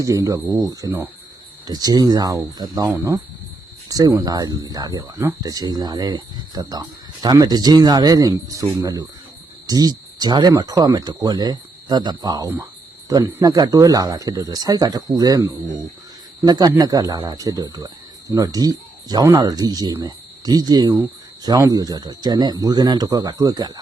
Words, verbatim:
ချိန်အတွက်ကိုကျွန်တော်တစ်ချိန်စာကိုတစ်တောင်းနော်စိတ်ဝင်စားတဲ့လူတွေလာခဲ့ပါနော်တစ်ချိန်စာလေးတစ်တောင်းဒါပေမဲ့တစ်ချိန်စာလေးတင်ဆိုမဲ့လို့ဒီကြားထဲမှာထွက်မဲ့တကွက်လဲတတ်တပါအောင်မှာသူကနှစ်ကတွဲလာတာဖြစ်တဲ့အတွက်ဆိုက်ကတစ်ခုတည်းဟိုနှစ်ကနှစ်ကလာတာဖြစ်တဲ့အတွက်ကျွန်တော်ဒီရောင်းတာတော့ဒီအချိန်ပဲဒီအချိန်ကိုရောင်းပြီးတော့ကြတော့ကျန်တဲ့မွေးကနန်းတစ်ခွက်ကတွဲကတ်လာ